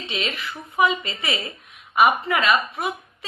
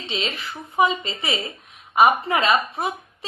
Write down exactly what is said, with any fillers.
এর সুফল পেতে আপনারা প্রত্যেক